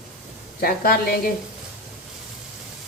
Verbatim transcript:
Check कर लेंगे।